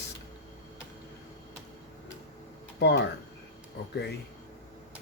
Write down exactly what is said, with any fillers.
Farm, ok.